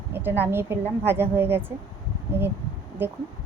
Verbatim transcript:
এটা নামিয়ে ফেললাম, ভাজা হয়ে গেছে। দেখুন।